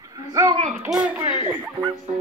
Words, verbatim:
That was poopy!